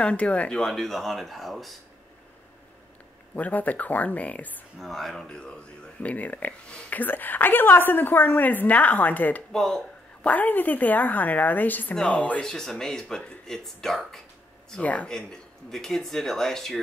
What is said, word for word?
Don't do it. Do you want to do the haunted house? What about the corn maze? No, I don't do those either. Me neither. Because I get lost in the corn when it's not haunted. Well... Well, I don't even think they are haunted, are they? It's just a maze. No, it's just a maze, but it's dark. So, yeah. And the kids did it last year.